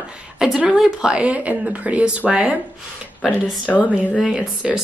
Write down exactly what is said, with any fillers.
I didn't really apply it in the prettiest way, but it is still amazing. It's seriously